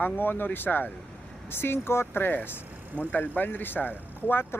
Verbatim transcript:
Angono Rizal, five tres, Montalban Rizal, four